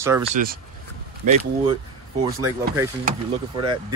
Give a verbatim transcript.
services, Maplewood, Forest Lake location, if you're looking for that.